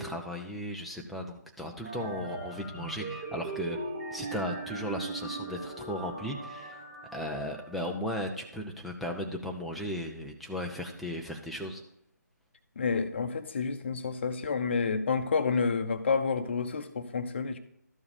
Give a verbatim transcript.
travailler, je sais pas, donc tu auras tout le temps en- envie de manger. Alors que si tu as toujours la sensation d'être trop rempli, euh, ben au moins tu peux te permettre de pas manger et, et tu vois, et faire tes, faire tes choses. Mais en fait, c'est juste une sensation, mais ton corps ne va pas avoir de ressources pour fonctionner.